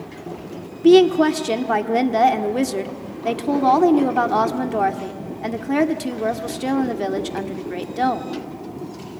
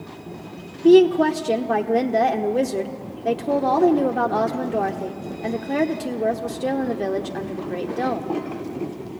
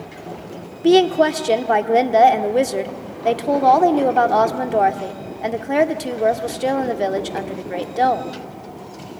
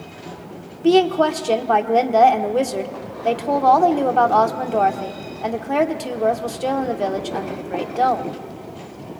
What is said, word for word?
Being questioned by Glinda and the wizard, they told all they knew about Ozma and Dorothy, and declared the two girls were still in the village under the Great Dome.